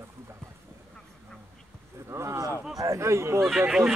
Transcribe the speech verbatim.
哎，我这个。